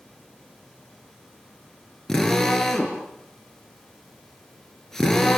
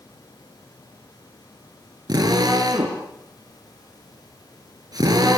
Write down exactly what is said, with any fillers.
(no speech)